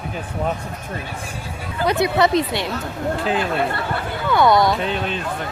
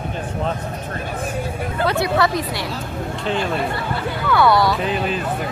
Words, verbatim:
She gets lots of treats. What's your puppy's name? Kaylee. Aww. Kaylee's the